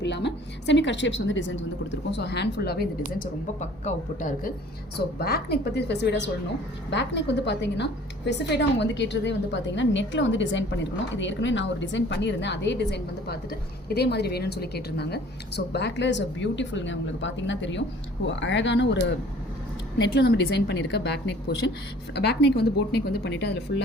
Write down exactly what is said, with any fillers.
இல்லாமல் semi cut shapes வந்து designs வந்து கொடுத்துருக்கோம். ஸோ ஹேண்ட் ஃபுல்லாகவே இந்த டிசைன்ஸ் ரொம்ப பக்கா அவுட்புட்டாக இருக்குது. ஸோ பேக் நெக் பற்றி ஸ்பெசிஃபைடாக சொல்லணும். பேக் நெக் வந்து பார்த்தீங்கன்னா ஸ்பெசிஃபைடாக அவங்க வந்து கேட்டதே வந்து பார்த்தீங்கன்னா நெட்டில் வந்து டிசைன் பண்ணியிருக்கணும். இது ஏற்கனவே நான் ஒரு டிசைன் பண்ணியிருந்தேன், அதே டிசைன் வந்து பார்த்துட்டு இதே மாதிரி வேணும்னு சொல்லி கேட்டிருந்தாங்க. ஸோ பேக்கில் இஸ் அ பியூட்டிஃபுல்ங்க, உங்களுக்கு பார்த்தீங்கன்னா தெரியும் அழகான ஒரு நெட்டில் நம்ம டிசைன் பண்ணியிருக்க back neck portion. Back neck வந்து போட் நெக் வந்து பண்ணிவிட்டு அதில் ஃபுல்லாக